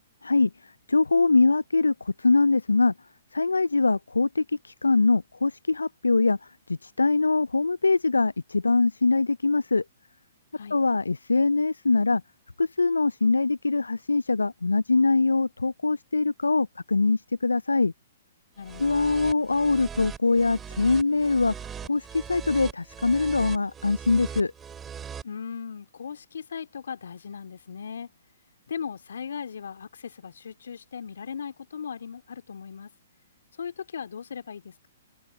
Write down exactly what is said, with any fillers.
はい、情報を見分けるコツなんですが、災害時は公的機関の公式発表や自治体のホームページが一番信頼できます。あはい。とは エスエヌエス なら複数の信頼できる発信者が同じ内容を投稿しているかを確認してください。なるほど。不安を煽る投稿や懸念メールは公式サイトで確かめるのが安心です。うーん、公式サイトが大事なんですね。でも災害時はアクセスが集中して見られないこともありま、あると思います。そういう時はどうすればいいですか？